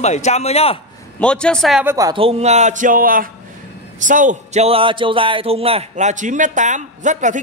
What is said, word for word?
bảy trăm thôi nhá. Một chiếc xe với quả thùng uh, chiều uh, sâu, chiều uh, chiều dài thùng này là chín mét tám, rất là thích.